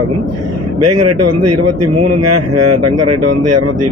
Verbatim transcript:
ஆகும். வேங்க ரேட்டு வந்து இருபத்தி மூணுங்க. தங்க ரேட்டு வந்து இரநூத்தி